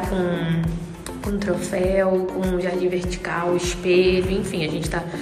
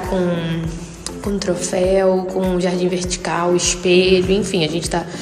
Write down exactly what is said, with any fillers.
com, com troféu, com jardim vertical, espelho, enfim, a gente tá